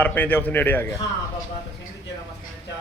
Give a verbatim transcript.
ਚਾਰ ਪੈਂਦੇ ਉਸ ਨੇੜੇ ਆ ਗਿਆ। ਹਾਂ ਬਾਬਾ ਸਿੰਘ ਜੀ ਦਾ ਮਸਤਾਨ ਚਾਰ